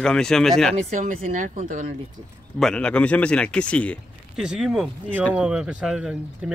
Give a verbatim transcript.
Comisión vecinal. La comisión vecinal junto con el distrito. Bueno, la comisión vecinal, ¿qué sigue? ¿Qué seguimos? Y vamos a empezar